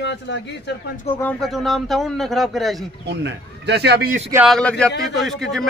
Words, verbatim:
लगी सरपंच को गांव का जो नाम था उनने खराब कराया। उनने जैसे अभी इसकी आग लग जाती तो इसकी जिम्मेदारी